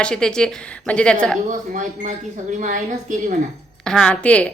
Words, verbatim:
असे त्याचे म्हणजे त्याचा दिवस माहिती सगळी माईनच केली म्हणा. हां ते